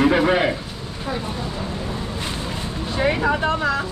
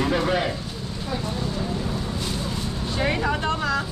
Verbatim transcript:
你对不对？学一条刀吗？